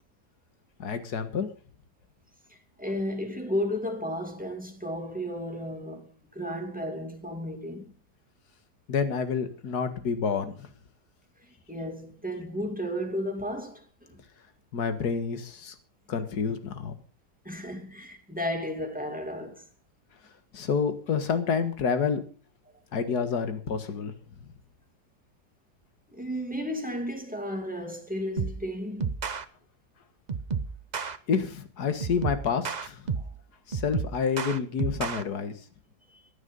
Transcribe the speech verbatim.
Example? Uh, if you go to the past and stop your uh, grandparents from meeting, Then I will not be born. yes, then who traveled to the past? My brain is confused now. That is a paradox. So, uh, sometime travel ideas are impossible. Mm, maybe scientists are uh, still studying. If I see my past self, I will give some advice.